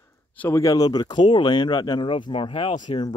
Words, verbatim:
So we got a little bit of core land right down the road from our house here in